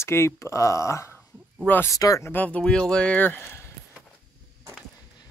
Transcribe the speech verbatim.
Escape uh, rust starting above the wheel there.